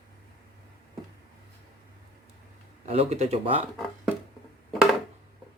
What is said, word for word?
Lalu kita coba.